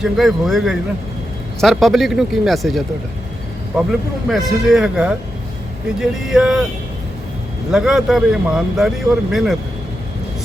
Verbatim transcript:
ਚੰਗਾ ਹੀ ਹੋਏਗਾ ਜੀ ਨਾ ਸਰ। ਪਬਲਿਕ ਨੂੰ ਕੀ ਮੈਸੇਜ ਹੈ ਤੁਹਾਡਾ? ਪਬਲਿਕ ਨੂੰ ਮੈਸੇਜ ਇਹ ਹੈਗਾ ਕਿ ਜਿਹੜੀ ਆ ਲਗਾਤਾਰ ਇਮਾਨਦਾਰੀ ਔਰ ਮਿਹਨਤ